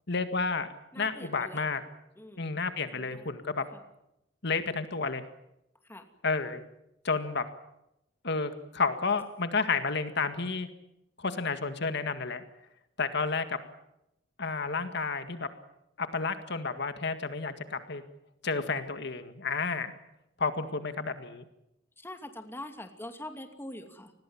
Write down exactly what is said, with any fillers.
เรียกว่าหน้น่าาอุบาท มาก อืม อืม หน้าเปลี่ยนไปเลย หุ่นก็แบบค่ะ เละไปทั้งตัวเลย ค่ะ เออ จนแบบ เออ เขาก็ มันก็หายมะเร็งตามที่โฆษณาชวนเชื่อแนะนำนั่นแหละ แต่ก็แลกกับ อ่า ร่างกายที่แบบอัปลักษณ์จนแบบว่าแทบจะไม่อยากจะกลับไปเจอแฟนตัวเอง อา พอคุ้น ๆ ไหมครับแบบนี้? ใช่ค่ะ จำได้ค่ะ เราชอบ Deadpool อยู่ค่ะ